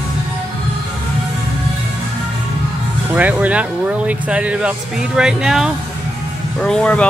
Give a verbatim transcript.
Right, we're not really excited about speed right now. We're more about